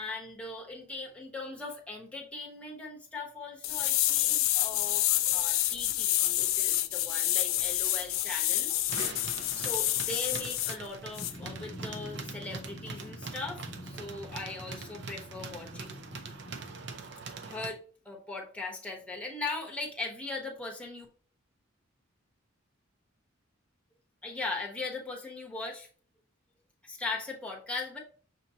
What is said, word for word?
And uh, in, te- in terms of entertainment and stuff also, I think uh, uh, T T V is the one, like LOL channel. So they make a lot of uh, with the celebrities and stuff, so I also prefer watching her uh, podcast as well. And now, like every other person you yeah, every other person you watch starts a podcast, but